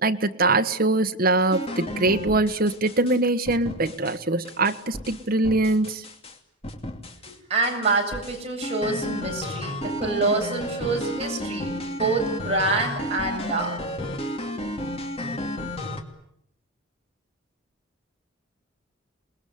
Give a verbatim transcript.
Like the Taj shows love, the Great Wall shows determination, Petra shows artistic brilliance. And Machu Picchu shows mystery. The Colosseum shows history, both grand and dark.